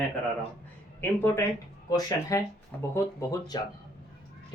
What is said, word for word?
मैं करा रहा हूँ। इम्पोर्टेंट क्वेश्चन है बहुत बहुत ज़्यादा।